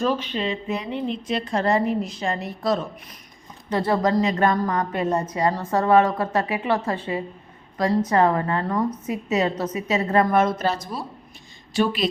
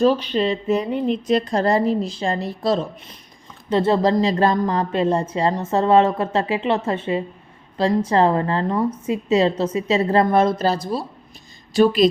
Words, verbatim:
વૃક્ષ છે તેની નીચે ખરાની નિશાની કરો. તો જો બંને ગ્રામમાં આપેલા છે, આનો સરવાળો કરતાં કેટલો થશે? પંચાવન. આનો સિત્તેર. તો સિત્તેર ગ્રામવાળું ત્રાજવું ઝૂકી